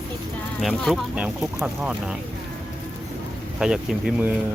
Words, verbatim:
แหนมคลุกแหนมคลุกข้าวทอดนะใครอยากชิมฝีมือ